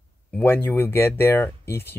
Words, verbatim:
when you will get there, if